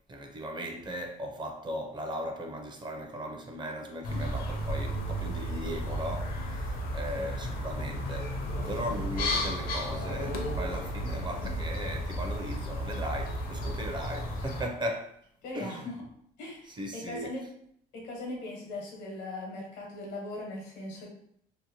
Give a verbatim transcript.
Effettivamente ho fatto la laurea poi magistrale in Economics and Management, che mi ha dato poi un po' più di rilievo, no? Eh, sicuramente, però non delle cose, poi alla fine guarda che ti valorizzano, vedrai, lo scoprirai. Speriamo. Sì, E cosa sì. ne, e cosa ne pensi adesso del mercato del lavoro, nel senso